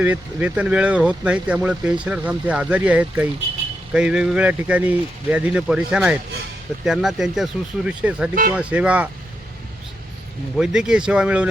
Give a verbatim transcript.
वेत वेतन वेळेवर होत नाही, त्यामुळे पेन्शनर्स आमचे आजारी आहेत, काही काही वेगवेगळ्या ठिकाणी व्याधीने परेशान आहेत. तर त्यांना त्यांच्या सुश्रूषेसाठी किंवा सेवा वैद्यकीय सेवा मिळवणे